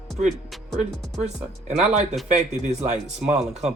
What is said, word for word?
pretty, pretty, pretty. And I like the fact that it's like small and compact.